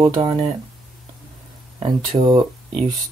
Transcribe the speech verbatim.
hold on it until you